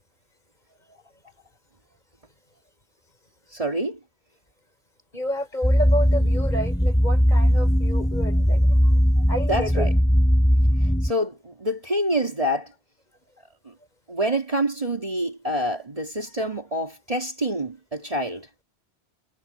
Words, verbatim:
Sorry? You have told about the view, right? Like what kind of view you had like. I didn't That's get it. right. So the thing is that when it comes to the uh, the system of testing a child,